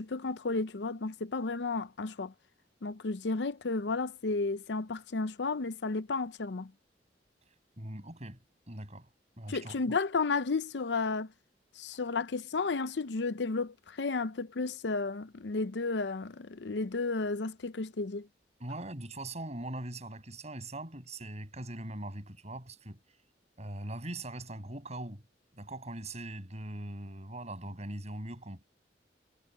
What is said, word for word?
peux contrôler, tu vois. Donc, c'est pas vraiment un choix. Donc, je dirais que voilà, c'est, c'est en partie un choix, mais ça l'est pas entièrement. Hmm, ok, d'accord. Bah, je Tu, te tu me rejoins. donnes ton avis sur, euh, sur la question et ensuite je développerai un peu plus euh, les deux, euh, les deux euh, aspects que je t'ai dit. Ouais, de toute façon, mon avis sur la question est simple, c'est quasi le même avis que toi, parce que euh, la vie, ça reste un gros chaos. D'accord? Qu'on essaie de, voilà, d'organiser au mieux qu'on